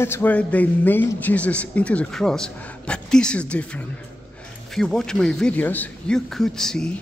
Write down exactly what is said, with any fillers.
That's where they nailed Jesus into the cross, but this is different. If you watch my videos, you could see